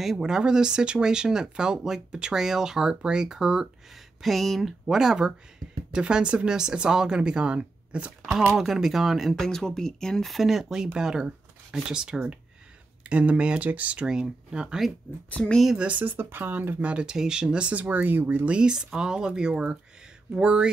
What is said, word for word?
Okay, whatever the situation that felt like betrayal, heartbreak, hurt, pain, whatever, defensiveness, it's all going to be gone. It's all going to be gone, and things will be infinitely better. I just heard. In the magic stream. Now, I, to me, this is the pond of meditation. This is where you release all of your worries.